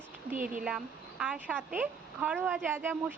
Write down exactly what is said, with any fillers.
দিয়ে দিলাম আর সাথে ঘরোয়া যা যা মশলা